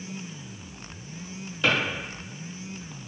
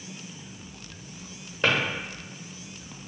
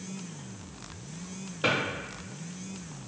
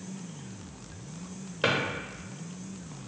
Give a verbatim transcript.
(no speech)